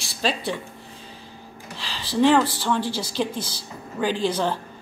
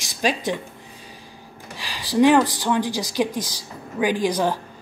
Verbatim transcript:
expected. So now it's time to just get this ready as a